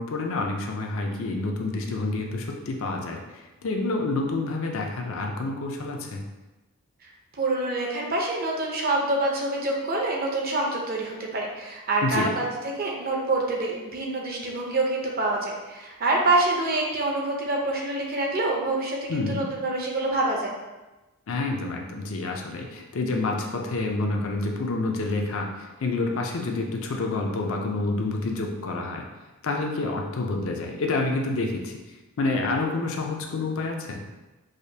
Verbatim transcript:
পড়ে না অনেক সময় হয় কি নতুন দৃষ্টিভঙ্গি কিন্তু সত্যি পাওয়া যায়। তো এগুলো নতুনভাবে দেখার আর কোনো কৌশল আছে? পুরনো লেখার পাশে নতুন শব্দ বা ছবি যোগ করলে নতুন সংযোগ তৈরি হতে পারে। আর জি। কারো কাছ থেকে নোট পড়তে দিলে ভিন্ন দৃষ্টিভঙ্গিও কিন্তু পাওয়া যায়। আর পাশে দুই একটি অনুভূতি বা প্রশ্ন লিখে রাখলেও ভবিষ্যতে হুম। কিন্তু নতুন ভাবে সেগুলো ভাবা যায়। একদম, একদম। জি, আসলেই। তো এই যে মাঝপথে মনে করেন যে পুরনো যে লেখা, এগুলোর পাশে যদি একটু ছোট গল্প বা কোনো অনুভূতি যোগ করা হয়, তাহলে কি অর্থ বদলে যায়? এটা আমি কিন্তু দেখেছি। মানে আরো কোনো সহজ কোনো উপায় আছে?